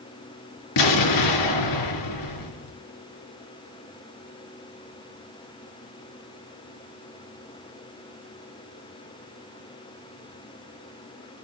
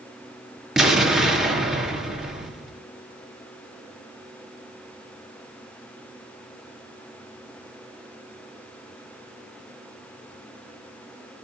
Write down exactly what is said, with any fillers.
(no speech)